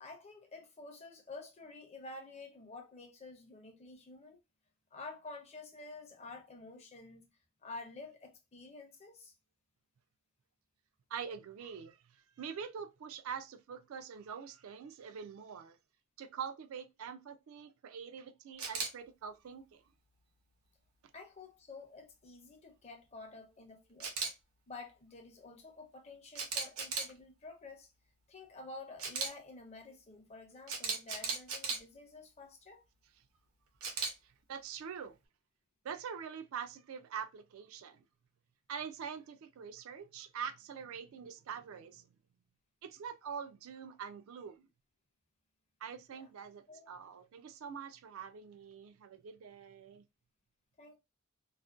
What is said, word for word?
I think it forces us to re-evaluate what makes us uniquely human. Our consciousness, our emotions, our lived experiences. I agree. Maybe it will push us to focus on those things even more, to cultivate empathy, creativity, and critical thinking. I hope so. It's easy to get caught up in the fear. But there is also a potential for incredible progress. Think about A I in a medicine, for example, diagnosing diseases faster. That's true. That's a really positive application. And in scientific research, accelerating discoveries, it's not all doom and gloom. I Yeah. think that's it's all. Thank you so much for having me. Have a good day. Thank